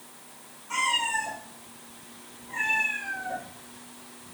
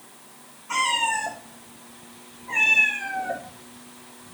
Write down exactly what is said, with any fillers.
(no speech)